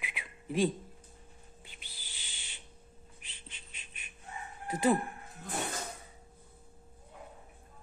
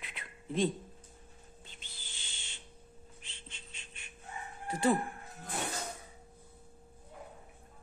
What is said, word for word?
Bibi. Bibi. Tutu.